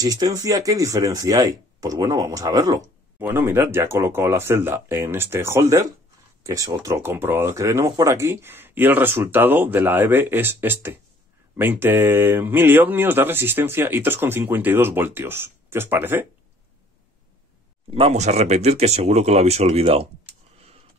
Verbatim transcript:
existencia, ¿qué diferencia hay? Pues bueno, vamos a verlo. Bueno, mirad, ya he colocado la celda en este holder, que es otro comprobador que tenemos por aquí, y el resultado de la E B es este. veinte miliohmios de resistencia y tres coma cincuenta y dos voltios. ¿Qué os parece? Vamos a repetir, que seguro que lo habéis olvidado.